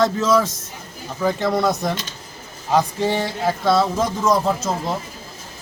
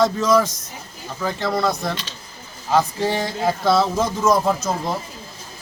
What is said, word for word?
Hi viewers, আপনারা কেমন আছেন? আজকে একটা উড়াদুরা অফার চলবো।